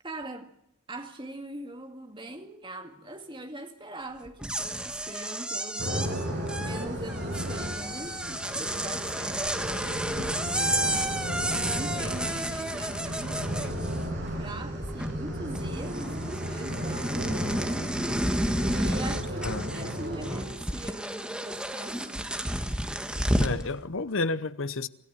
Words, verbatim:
Cara, achei o jogo bem. a- Assim, eu já esperava que fosse ser um jogo menos emocionante, apesar de ser da Argentina. Muito, muito fraco, assim, muitos erros dos dois zagueiros. E eu acho que no Brasil acontecia a mesma coisa com a Argentina. É, eu- vamos ver, né, como é que vai ser